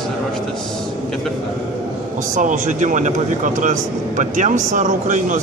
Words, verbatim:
ruoštis ketvirtfinaliui. O savo žaidimo nepavyko atrasti patiems ar Ukrainos